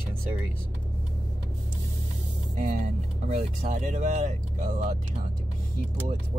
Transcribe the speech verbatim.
series. And I'm really excited about it. Got a lot of talented people it's working